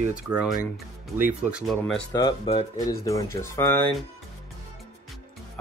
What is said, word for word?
It's growing. Leaf looks a little messed up, but it is doing just fine.